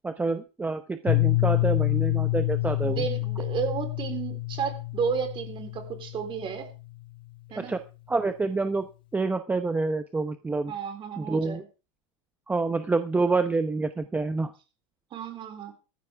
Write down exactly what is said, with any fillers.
अच्छा, अ, कितना दिन का आता है, महीने का आता है, कैसा आता है वो? दिन वो तीन, शायद दो या तीन दिन का कुछ तो भी है है ना। अच्छा। हाँ, वैसे भी हम लोग एक हफ्ते तो रह रहे, तो मतलब हाँ हाँ, हो दो। जाए। हाँ, मतलब दो बार ले लेंगे, ऐसा क्या है ना। हाँ हाँ हाँ।